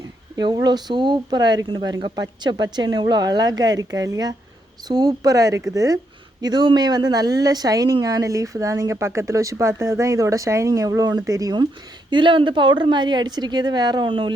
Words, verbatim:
எவ்வளோ சூப்பராக இருக்குன்னு பாருங்கள். பச்சை பச்சைன்னு எவ்வளோ அழகாக இருக்கா இல்லையா? சூப்பராக இருக்குது. இதுவுமே வந்து நல்ல ஷைனிங்கான லீஃப் தான். நீங்கள் பக்கத்தில் வச்சு பார்த்தது தான் இதோட ஷைனிங் எவ்வளோ ஒன்று தெரியும். இதில் வந்து பவுடர் மாதிரி அடிச்சிருக்கிறது வேறு ஒன்றும் இல்லை.